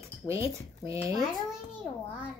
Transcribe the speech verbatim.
Wait, wait. Why do we need water?